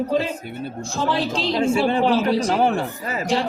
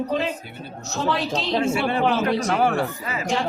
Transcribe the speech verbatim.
করে সবাইকে ইনভলভ করা হয়েছে।